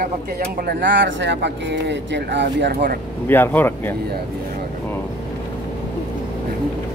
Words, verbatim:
Saya pakai yang pelenar, saya pakai gel uh, biar horek. Biar horek ya? Iya, biar horek. Oh.